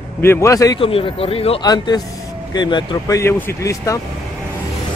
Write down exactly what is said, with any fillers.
Bien, voy a seguir con mi recorrido antes que me atropelle un ciclista.